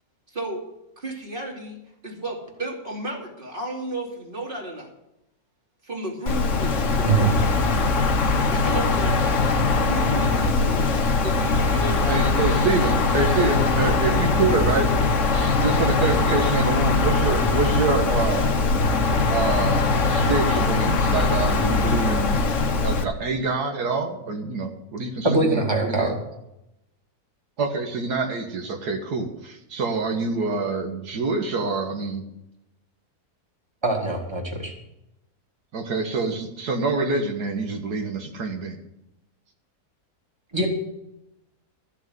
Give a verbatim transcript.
So Christianity is what built America. I don't know if you know that or not. From the root. Hey, Stephen, hey, Stephen, if you could, right? Just for the clarification, what's your, what's your uh, uh, spiritual beliefs? Like, uh, do you believe in like, a God at all? Or, you know, what do you consider? I believe in a higher God. Okay, so you're not atheist. Okay, cool. So are you uh, Jewish or, I mean? Uh, no, not Jewish. Okay, so so no religion then, you just believe in the supreme being? Yeah.